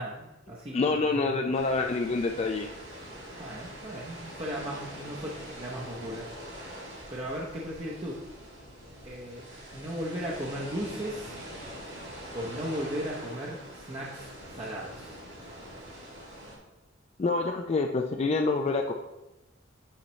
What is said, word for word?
nada, así. No, no, no, no daba ningún detalle. Bueno, bueno, fue la más, no fue la más popular. Pero a ver, ¿qué prefieres tú? Eh, ¿No volver a comer dulces o no volver a comer snacks salados? No, yo creo que preferiría no volver a comer